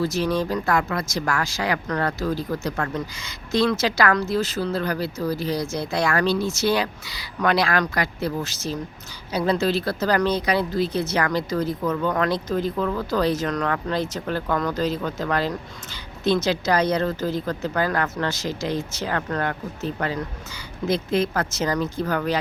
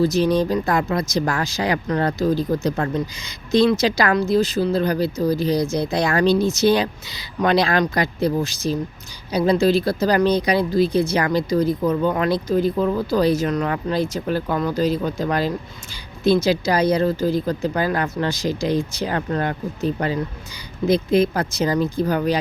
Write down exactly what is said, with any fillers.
বুঝিয়ে নেবেন, তারপর হচ্ছে বাসায় আপনারা তৈরি করতে পারবেন। তিন চারটা আম দিয়েও সুন্দরভাবে তৈরি হয়ে যায়। তাই আমি নিচে মানে আম কাটতে বসছি, একদম তৈরি করতে হবে। আমি এখানে দুই কেজি আমের তৈরি করব, অনেক তৈরি করব তো এই জন্য। আপনারা ইচ্ছে করলে কমও তৈরি করতে পারেন, তিন চারটা ইয়ারও তৈরি করতে পারেন, আপনার সেটা ইচ্ছে আপনারা করতেই পারেন। দেখতেই পাচ্ছেন আমি কিভাবে